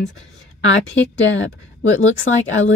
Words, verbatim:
I picked up what looks like a little